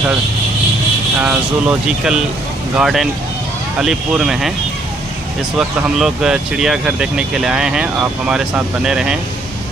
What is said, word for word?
Zoological garden Alipur में है। इस वक्त हम लोग चिड़ियाघर देखने के लिए आए हैं। आप हमारे साथ बने रहें।